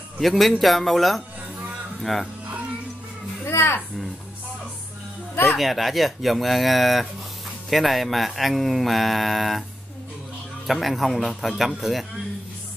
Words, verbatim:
Dứt miếng cho mau lớn. À. Ừ. Thấy nghe đã chưa? Dùng uh, cái này mà ăn mà chấm ăn không đâu, thôi chấm thử nha.